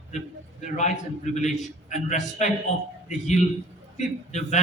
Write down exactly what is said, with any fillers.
the, the rights and privilege and respect of the hill, the